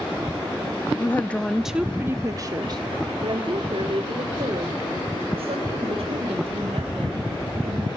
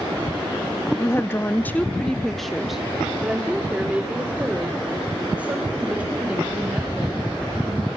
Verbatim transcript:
You have drawn two pretty pictures. But I think there may be a third. Some of the information left out.